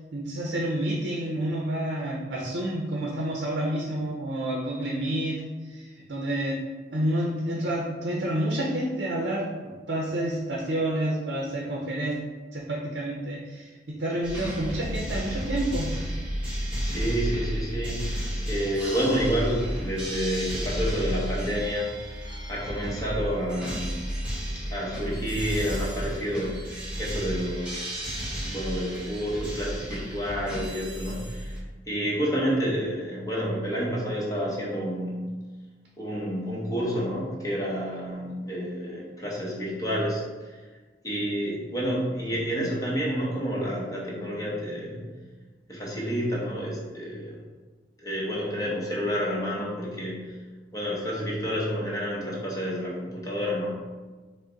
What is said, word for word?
Entonces, hacer un meeting, uno va al Zoom, como estamos ahora mismo, o al Google Meet, donde uno ent- entra, entra mucha gente a hablar para hacer disertaciones, para hacer conferencias prácticamente, y estar reunido con mucha gente al mucho tiempo. Sí, sí, sí, sí. Eh, bueno, igual desde que pasó lo de la pandemia ha comenzado a, a surgir, han aparecido esto de los, bueno, de los cursos, clases virtuales y esto, ¿no? Y justamente, eh, bueno, el año pasado yo estaba haciendo un, un, un curso, ¿no? Que era eh, clases virtuales. Y bueno, y, y en eso también, ¿no? Como la, la tecnología te, te facilita, ¿no? Este, eh, bueno, tener un celular a la mano porque, bueno, las clases virtuales uno generalmente las pasa desde la computadora, ¿no?